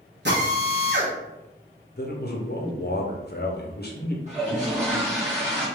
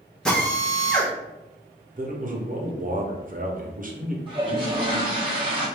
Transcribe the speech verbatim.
Then it was above water valley. It was